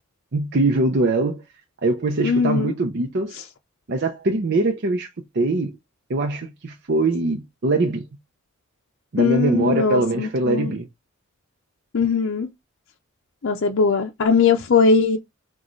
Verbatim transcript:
incrível o duelo. Aí eu comecei a escutar Uhum. muito Beatles, mas a primeira que eu escutei, eu acho que foi Let It Be. Da minha Hum, memória, pelo nossa, menos, foi muito Let It bom. Be. Uhum. Nossa, é boa. A minha foi.